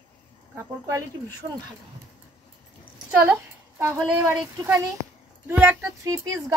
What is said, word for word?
কাপড় কোয়ালিটি ভীষণ ভালো। চলো তাহলে এবার একটুখানি দু একটা থ্রি পিস